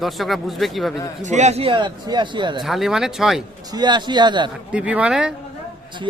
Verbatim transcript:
দর্শকরা বুঝবে কিভাবে? ছিয়াশি হাজার ছিয়াশি হাজার ঝালি মানে ছয়, ছিয়াশি হাজার টিপি মানে